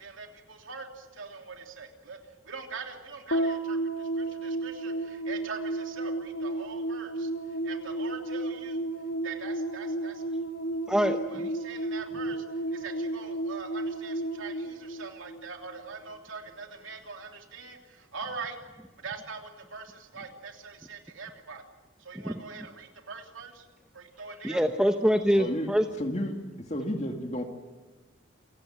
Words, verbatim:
Can't let people's hearts tell them what it say. We don't gotta, we don't gotta interpret the scripture. The scripture interprets itself. Read the whole verse. And if the Lord tell you that that's that's that's cool. All right. What he's saying in that verse is that you're gonna uh, understand some Chinese or something like that, or the unknown tongue another man gonna understand. All right, but that's not what the verse is like necessarily said to everybody. So you want to go ahead and read the verse first before you throw it in? Yeah, First Corinthians. So, you, first. so you, so he just you don't.